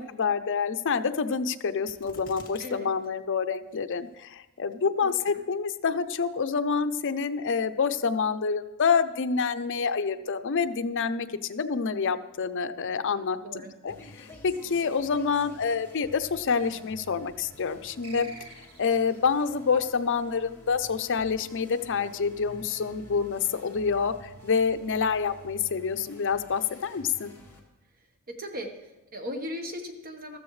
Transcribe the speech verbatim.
Ne kadar değerli. Sen de tadını çıkarıyorsun o zaman boş Evet. zamanlarında o renklerin. Eee, bu Kesinlikle. bahsettiğimiz daha çok o zaman senin, eee, boş zamanlarında dinlenmeye ayırdığını ve dinlenmek için de bunları yaptığını, eee, anlattın Doğru. bize. Peki o zaman, eee, bir de sosyalleşmeyi sormak istiyorum. Şimdi, eee, bazı boş zamanlarında sosyalleşmeyi de tercih ediyor musun? Bu nasıl oluyor ve neler yapmayı seviyorsun? Biraz bahseder misin? E, tabii. E, o yürüyüşe çıktığım zaman